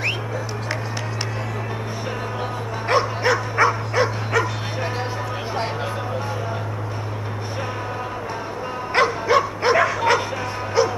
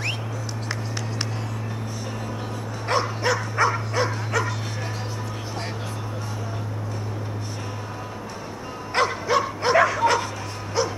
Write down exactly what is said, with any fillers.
(no speech)